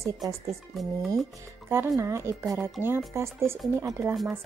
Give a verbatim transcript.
si testis ini, karena ibaratnya testis ini adalah masa